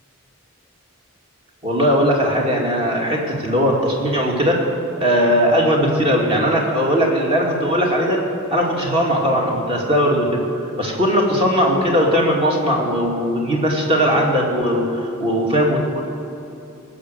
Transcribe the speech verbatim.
والله اقول لك على حاجه، يعني انا حته اللي هو التصنيع وكده آه، اجمل بكتير قوي. يعني انا اقول لك اللي انا كنت بقول لك عليه ده، انا ما كنتش هصنع طبعا، انا كنت هستورد وكده. بس كون انك تصنع وكده وتعمل مصنع و- وتجيب ناس تشتغل عندك و- و- وفاهم